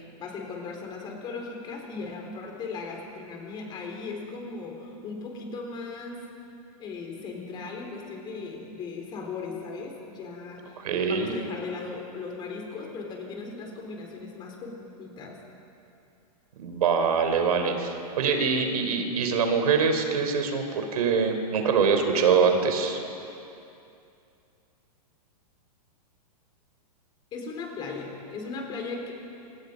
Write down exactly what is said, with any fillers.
vas a encontrar zonas arqueológicas y aparte la gastronomía ahí es como un poquito más eh, central en cuestión de, de sabores, ¿sabes? Ya Ok. eh, vamos a dejar de lado los mariscos, pero también tienes unas combinaciones más juntitas. Vale, vale. Oye, ¿y, y, y Isla Mujeres qué es eso? Porque nunca lo había escuchado antes. Es una playa, es una playa